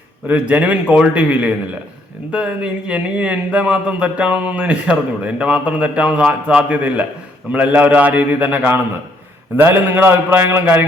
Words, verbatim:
ഒരു genuine quality feel ചെയ്യുന്നില്ല. എന്താ എനിക്ക് എനിക്ക് എൻ്റെ മാത്രം തെറ്റാണെന്നൊന്നും എനിക്ക് അറിഞ്ഞൂടെ. എൻ്റെ മാത്രം തെറ്റാവാൻ സാധ്യതയില്ല. നമ്മളെല്ലാവരും ആ രീതിയിൽ തന്നെ കാണുന്നത്. എന്തായാലും നിങ്ങളുടെ അഭിപ്രായങ്ങളും കാര്യങ്ങളും